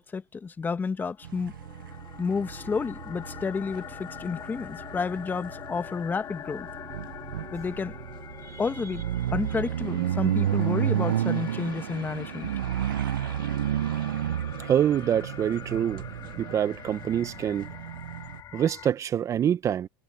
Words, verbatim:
sectors. Government jobs m- move slowly but steadily with fixed increments. Private jobs offer rapid growth, but they can also be unpredictable. Some people worry about sudden changes in management. Oh, that's very true. The private companies can restructure anytime.